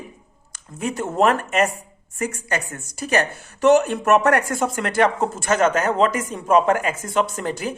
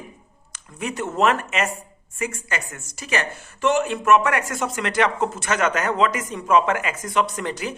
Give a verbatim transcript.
With one S six axis, ठीक है। तो इम्प्रॉपर एक्सिस ऑफ सिमेट्री आपको पूछा जाता है, what is improper axis of symmetry.